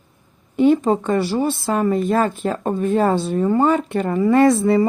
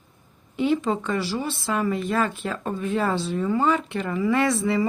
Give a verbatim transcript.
І покажу саме, як я обв'язую маркером, не знімаю